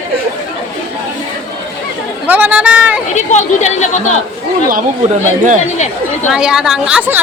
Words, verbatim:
Bawa nanai. Ini kok duda nile foto? Uh, lama udah nanya. Nah ya, ada asing.